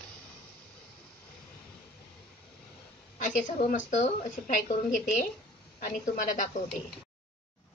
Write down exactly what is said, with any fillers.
असे सर्व मस्त असे फ्राय करून घेते आणि तुम्हाला दाखवते.